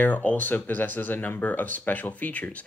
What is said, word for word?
also possesses a number of special features.